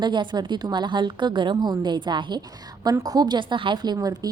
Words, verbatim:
गॅसवरती तुम्हाला हलकं गरम होऊन द्यायचं आहे, पण खूप जास्त हाय फ्लेमवरती